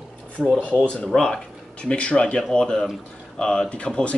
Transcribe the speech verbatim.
through all the holes in the rock to make sure I get all the uh, decomposing